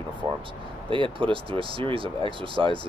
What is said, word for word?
uniforms. They had put us through a series of exercises